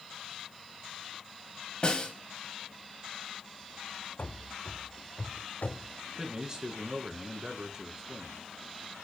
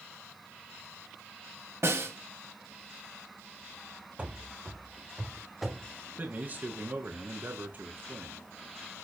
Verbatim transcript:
Pitney stooping over him endeavored to explain.